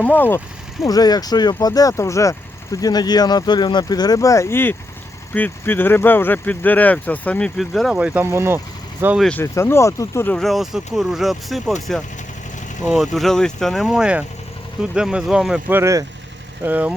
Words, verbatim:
Мало, ну вже якщо й опаде, то вже тоді Надія Анатоліївна підгребе і під, підгребе вже під деревця, самі під дерева і там воно залишиться. Ну а тут, тут вже осокур вже обсипався, от, вже листя немає. Тут де ми з вами пере...